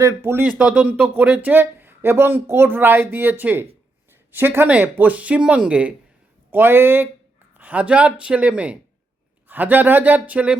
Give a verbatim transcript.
Police তদন্ত করেছে এবং কোর্ট রায় দিয়েছে। সেখানে পশ্চিমবঙ্গে কয়েক হাজার ছেলে মেয়ে হাজার হাজার ছেলে